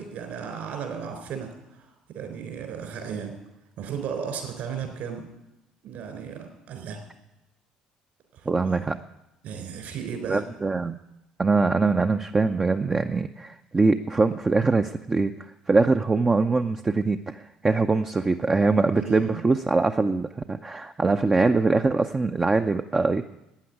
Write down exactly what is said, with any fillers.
يعني على معفنة يعني غرقان. المفروض بقى القصر تعملها بكام؟ يعني قال لا. والله عندك حق. إيه، في ايه بقى؟ بجد انا انا انا مش فاهم بجد يعني ليه. وفاهم في الاخر هيستفيدوا ايه؟ في الاخر هم هم المستفيدين. هي الحكومه مستفيده، هي ما بتلم فلوس على قفل على قفل العيال، وفي الاخر اصلا العيال يبقى